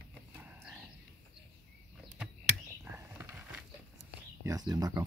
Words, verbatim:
Ia să vedem dacă am